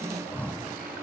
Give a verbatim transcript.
(no speech)